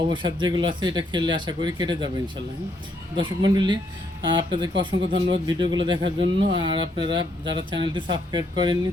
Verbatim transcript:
অবসাদ যেগুলো আছে এটা খেলে আশা করি কেটে যাবে ইনশাল্লাহ। দর্শক মণ্ডলী, আপনাদেরকে অসংখ্য ধন্যবাদ ভিডিওগুলো দেখার জন্য। আর আপনারা যারা চ্যানেলটি সাবস্ক্রাইব করেননি